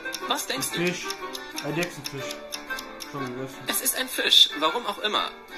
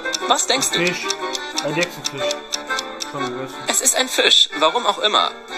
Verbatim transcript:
Was denkst du? Fisch. Ein Dechsenfisch. Schon gegessen. Es ist ein Fisch, warum auch immer.